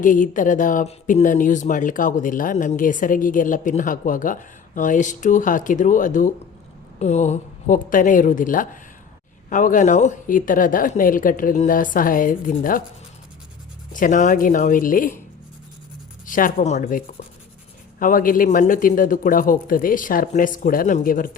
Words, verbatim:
ಈ ಥರದ ಪಿನ್ನನ್ನು ಯೂಸ್ ಮಾಡಲಿಕ್ಕೆ ಆಗೋದಿಲ್ಲ. ನಮಗೆ ಸೆರಗಿಗೆಲ್ಲ ಪಿನ್ ಹಾಕುವಾಗ ಎಷ್ಟು ಹಾಕಿದರೂ ಅದು ಹೋಗ್ತಾನೆ ಇರುವುದಿಲ್ಲ. ಆವಾಗ ನಾವು ಈ ಥರದ ನೈಲ್ ಕಟ್ರಿಂದ ಸಹಾಯದಿಂದ ಚೆನ್ನಾಗಿ ನಾವಿಲ್ಲಿ ಶಾರ್ಪ್ ಮಾಡಬೇಕು. ಆವಾಗ ಇಲ್ಲಿ ಮಣ್ಣು ತಿಂದದ್ದು ಕೂಡ ಹೋಗ್ತದೆ, ಶಾರ್ಪ್ನೆಸ್ ಕೂಡ ನಮಗೆ ಬರ್ತದೆ.